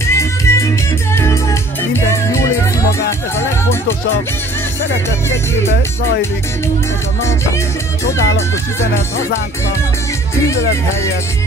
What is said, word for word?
Mindenki jól érzi magát, ez a legfontosabb. Szeretet szegélybe zajlik ez a nap. Csodálatos üzenet hazánknak, gyűlölet helyett.